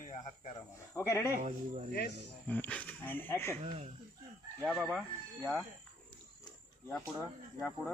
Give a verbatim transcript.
हाथ करा मला. Okay ready. And action. या बाबा या या पुढं या पुढं